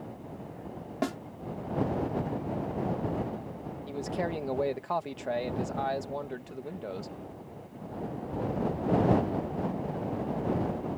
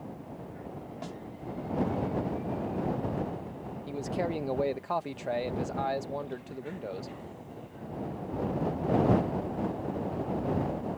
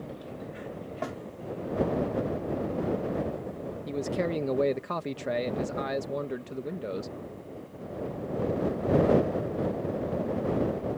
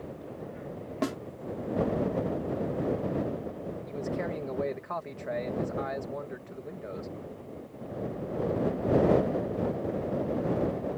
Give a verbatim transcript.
He was carrying away the coffee tray, and his eyes wandered to the windows.